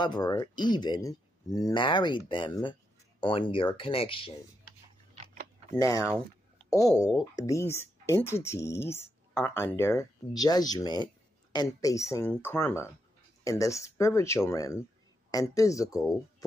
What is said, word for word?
lover even married them on your connection. Now, all these entities are under judgment and facing karma in the spiritual realm and physical